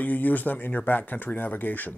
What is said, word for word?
You use them in your backcountry navigation.